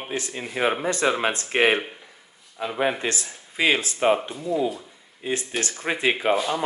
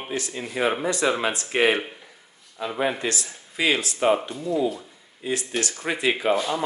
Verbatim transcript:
is in her measurement scale, and when this field starts to move, is this critical amount.